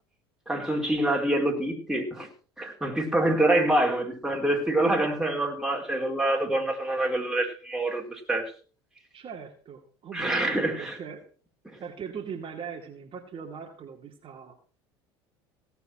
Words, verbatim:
Canzoncina di Hello Kitty. Non ti spaventerai mai come ti spaventeresti con la canzone normale, cioè con la colonna sonora, quello del film horror stesso. Certo, ovviamente, perché, perché tu ti medesimi, infatti io Dark l'ho vista